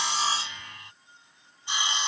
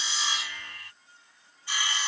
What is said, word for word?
(no speech)